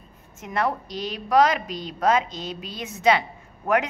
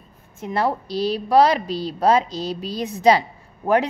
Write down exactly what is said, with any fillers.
See now A bar, B bar, A B is done. What is